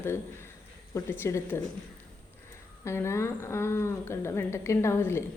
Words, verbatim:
അത് പൊട്ടിച്ചെടുത്തത്. അങ്ങനെ കണ്ട വെണ്ടയ്ക്ക ഉണ്ടാവും ഇതിൽ.